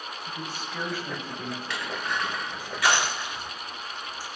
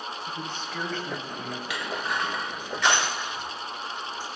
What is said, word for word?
It scares me to death.